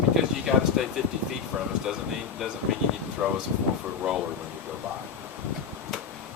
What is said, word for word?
Because you got to stay fifty feet from us doesn't mean doesn't mean you need to throw us a four foot roller when you go by.